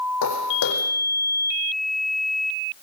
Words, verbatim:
(no speech)